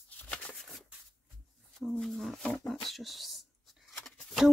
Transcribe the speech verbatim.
Oh, that's just